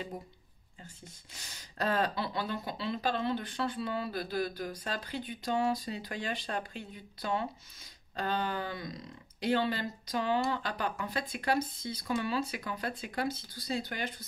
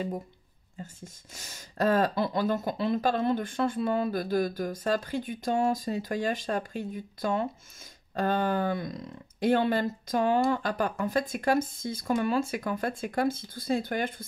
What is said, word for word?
C'est beau. Merci. Euh, on, on, donc, on, on nous parle vraiment de changement, de, de, de, ça a pris du temps, ce nettoyage, ça a pris du temps. Euh, et en même temps, à part, en fait, c'est comme si, ce qu'on me montre, c'est qu'en fait, c'est comme si tout ce nettoyage, tout